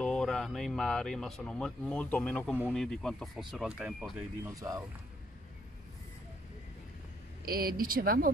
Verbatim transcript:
ora nei mari, ma sono mo molto meno comuni di quanto fossero al tempo dei dinosauri. E dicevamo